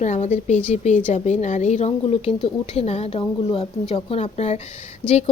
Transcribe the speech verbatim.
আপনারা আমাদের পেজে পেয়ে যাবেন। আর এই রঙগুলো কিন্তু উঠে না, রঙগুলো আপনি যখন আপনার যে